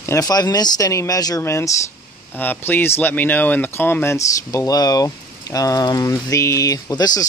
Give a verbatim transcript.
And if I've missed any measurements, uh, please let me know in the comments below. Um, the well, this is